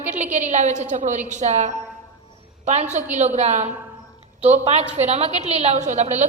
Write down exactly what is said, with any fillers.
કેટલી કેરી લાવે છે છકડો રિક્ષા? પાંચસો કિલોગ્રામ. તો પાંચ ફેરામાં કેટલી લાવશો? તો આપણે